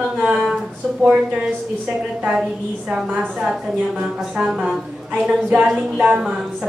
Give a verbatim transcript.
Mga supporters ni Secretary Liza Masa at kanyang mga kasama ay nanggaling lamang sa